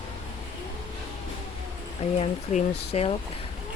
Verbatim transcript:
Ayan, cream silk.